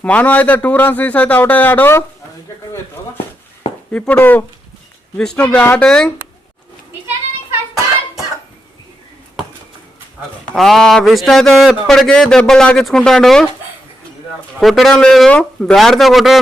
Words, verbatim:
మను అయితే two runs తీసి అయితే అవుట్ అయ్యాడు. ఇప్పుడు విష్ణు బ్యాటింగ్. విష్ణు అయితే ఇప్పటికీ దెబ్బలు లాగించుకుంటాడు, కొట్టడం లేదు, బ్యాట్తో కొట్టడం